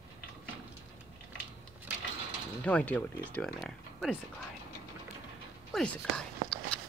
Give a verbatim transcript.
No idea what he's doing there. What is it, Clyde? What is it, Clyde?